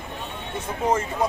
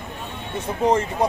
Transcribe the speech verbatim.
This is the boy.